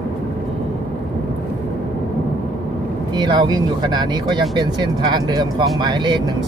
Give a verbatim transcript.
ที่เราวิ่งอยู่ขณะนี้ก็ยังเป็นเส้นทางเดิมของหมายเลขหนึ่ง